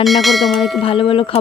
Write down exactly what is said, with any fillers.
রান্না করে তোমাদেরকে ভালো ভালো খাবার